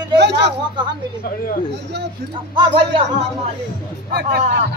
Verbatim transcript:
ले जाओ कहां मिली? हां भैया हां मालिक।